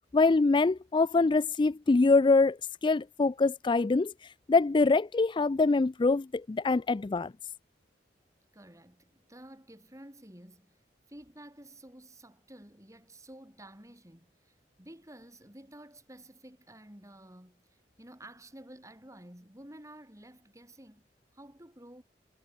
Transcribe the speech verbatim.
while men often receive clearer, skilled, focused guidance that directly help them improve th- and advance. Correct. The difference is feedback is so subtle yet so damaging because without specific and uh, you know actionable advice, women are left guessing how to grow.